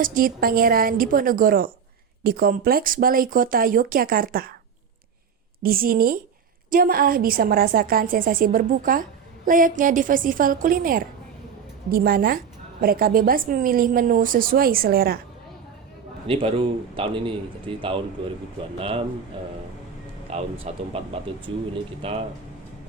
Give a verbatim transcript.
Masjid Pangeran Diponegoro di Kompleks Balai Kota Yogyakarta. Di sini, jamaah bisa merasakan sensasi berbuka layaknya di festival kuliner, di mana mereka bebas memilih menu sesuai selera. Ini baru tahun ini, jadi tahun dua ribu dua puluh enam, eh, tahun seribu empat ratus empat puluh tujuh ini kita